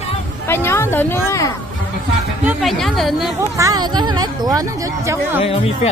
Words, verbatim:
ไปย้อนเดินเนื้อเพื่อไปย้อนเดินเนื้อพวกตาก็lấyตัวnó cho chống